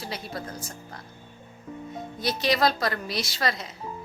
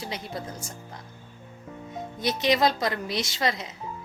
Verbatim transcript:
नहीं बदल सकता। ये केवल परमेश्वर है